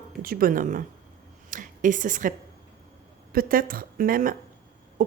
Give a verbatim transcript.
du bonhomme. Et ce serait peut-être même au